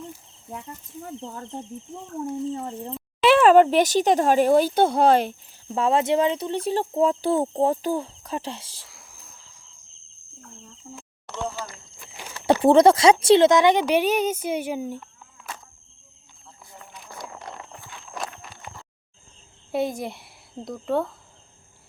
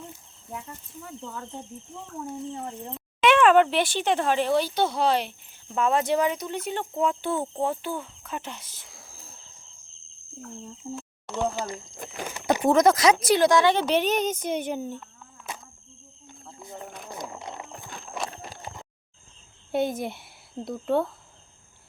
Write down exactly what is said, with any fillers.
দেখার সময় দরজা দিতেও মনে নেই আর এরকম আবার বেশিতে ধরে ওই তো হয়। বাবা যেবারে তুলেছিল কত কত খাটাস তা পুরো তো খাচ্ছিল তার আগে বেরিয়ে গেছি ওই জন্যে। এই যে দুটো